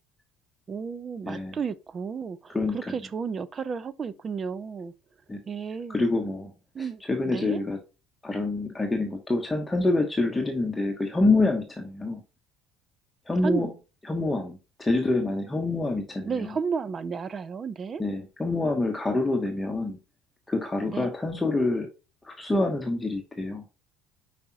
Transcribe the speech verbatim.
오 네. 맛도 있고 그렇게 그러니깐요. 좋은 역할을 하고 있군요. 네. 예. 그리고 뭐 음 최근에 네. 저희가 알은 알게 된 것도 찬 탄소 배출을 줄이는데 그 현무암 있잖아요. 현 현무 현무암. 제주도에 많은 현무암 네. 있잖아요. 현무암 아 네 알아요. 네. 네. 현무암을 가루로 내면 그 가루가 네. 탄소를 흡수하는 성질이 있대요.